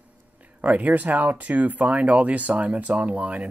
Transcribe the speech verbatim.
All right, here's how to find all the assignments online and